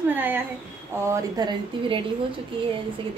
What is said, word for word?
बनाया है और इधर रीति भी रेडी हो चुकी है। जैसे कि